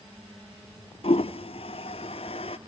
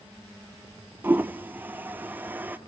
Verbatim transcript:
(no speech)